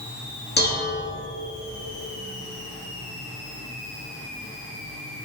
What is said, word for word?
(no speech)